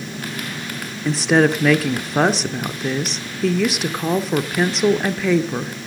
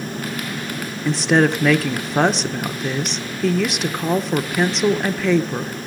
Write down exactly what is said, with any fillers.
Instead of making a fuss about this, he used to call for pencil and paper